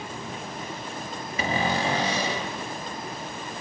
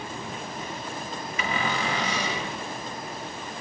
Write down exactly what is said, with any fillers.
(no speech)